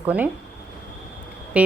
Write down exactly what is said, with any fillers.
కొని